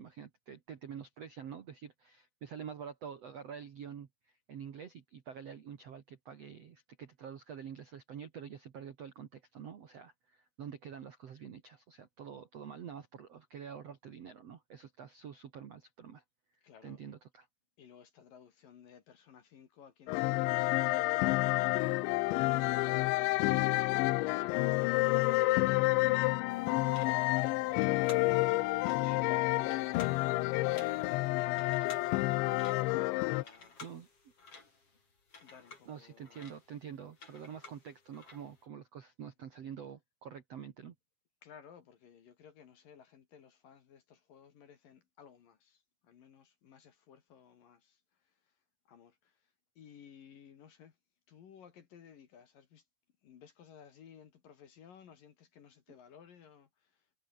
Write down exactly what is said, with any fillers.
imagínate, te, te, te menosprecian, ¿no? Decir, me sale más barato agarrar el guión en inglés y, y pagarle a un chaval que pague, este, que te traduzca del inglés al español, pero ya se perdió todo el contexto, ¿no? O sea, ¿dónde quedan las cosas bien hechas? O sea, todo, todo mal, nada más por querer ahorrarte dinero, ¿no? Eso está súper mal, súper mal. Claro. Te entiendo total. Y luego esta traducción de Persona cinco aquí en... No, sí, te entiendo, te entiendo, para dar más contexto, ¿no? Como, como las cosas no están saliendo correctamente, ¿no? Claro, porque yo creo que, no sé, la gente, los fans de estos juegos merecen algo más, al menos más esfuerzo, más amor. Y no sé, ¿tú a qué te dedicas? ¿Has visto, ves cosas así en tu profesión o sientes que no se te valore? O...